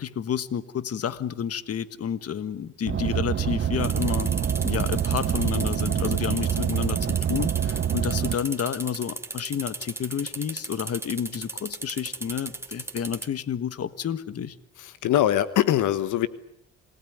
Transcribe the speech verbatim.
wirklich bewusst nur kurze Sachen drin steht und, ähm, die die relativ, ja, immer, ja, apart voneinander sind. Also, die haben nichts miteinander zu tun und dass du dann da immer so verschiedene Artikel durchliest oder halt eben diese Kurzgeschichten, ne, wä wäre natürlich 'ne gute Option für dich. Genau, ja. Also, so wie